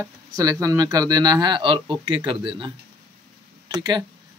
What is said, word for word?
Selection में कर देना है और ओके कर देना है। ठीक है,